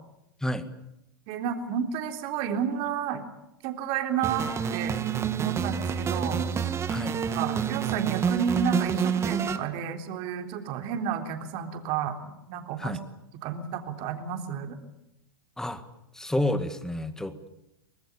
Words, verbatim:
はい。で、なんか本当にすごいいろんな客がいるなって思ったんですけど、はい。あ、りょうさん逆になんか飲食店とかでそういうちょっと変なお客さんとか、なんかおかしいはい。とか見たことあります？あ、そうですね。ちょっと。